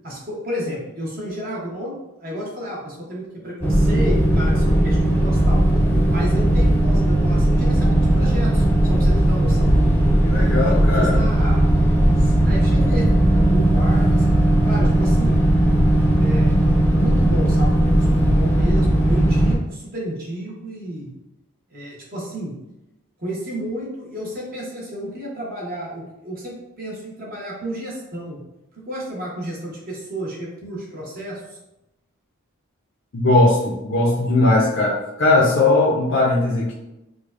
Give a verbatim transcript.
As, por exemplo, eu sou engenheiro agrônomo, aí igual eu te falei, ah, a pessoa tem muito que preconceito, cara, isso me deixa muito nostal. Mas eu tenho pós-graduação de gerenciamento de projetos, só pra você ter uma noção. Que legal, cara. Fiz na F G V, no bar, claro, tipo assim, é muito bom, sabe? Muito bom mesmo, eu indico, super indico e, é, tipo assim, conheci muito e eu sempre pensei assim, eu não queria trabalhar, eu, eu sempre penso em trabalhar com gestão. Você gosta de trabalhar com gestão de pessoas, de recursos, processos? Gosto, gosto demais, cara. Cara, só um parêntese aqui.